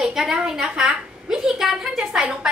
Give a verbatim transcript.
ก็ได้นะคะวิธีการท่านจะใส่ลงไป